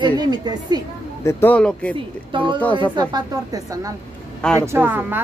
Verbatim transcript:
El límite, sí. De todo lo que... Sí, todo, todo es zapato artesanal. Artesanal. Hecho a mano.